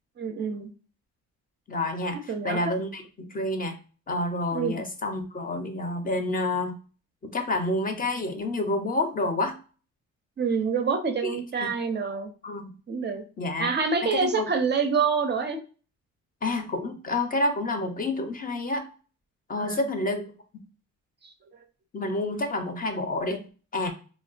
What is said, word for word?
Ừm, ừm. Rồi nha, Mình vậy nhớ là rồi. bên Made in nè, ờ, rồi, Ừm. ờ, xong rồi, ờ, bên, ơ, chắc là mua mấy cái dạng giống như robot đồ á. Ừm, robot thời trang con trai đồ Ờ, cũng được. À, dạ, hay mấy mấy cái cái đó xếp thôi. hình Lego đồ á em. À, cũng ơ, cái đó cũng là một ý tưởng hay á, ờ, xếp À. hình Lego. Mình mua chắc là một hai bộ đi. À